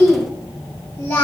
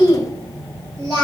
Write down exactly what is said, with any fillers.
La